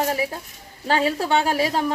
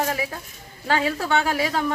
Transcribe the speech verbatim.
బాగా లేక నా హెల్త్ బాగా లేదమ్మా